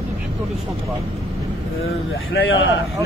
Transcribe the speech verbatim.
حتى لو سونطرال حنايا